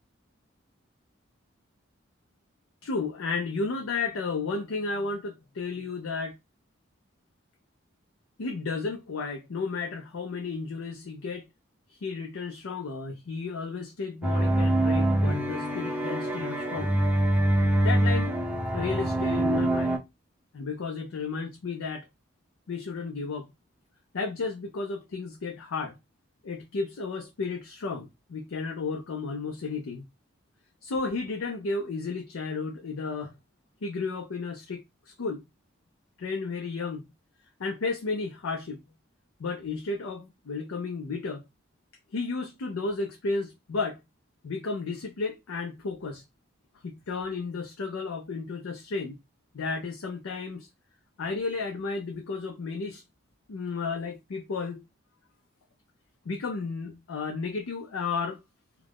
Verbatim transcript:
True, and you know that uh, one thing I want to tell you that he doesn't quit. No matter how many injuries he get, he returns stronger. He always says body can break, but the spirit can stay strong. That line really stay in my mind, and because it reminds me that we shouldn't give up. Life just because of things get hard. It keeps our spirit strong. We cannot overcome almost anything. So he didn't give easily childhood. Either he grew up in a strict school, trained very young, and faced many hardship. But instead of welcoming bitter, he used to those experience but become disciplined and focused. He turned in the struggle of into the strength. That is sometimes I really admire because of many mm, uh, like people become uh, negative or